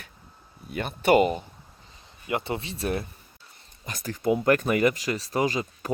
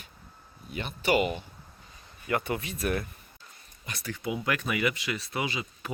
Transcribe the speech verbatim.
Ja to, ja to widzę. A z tych pompek najlepsze jest to, że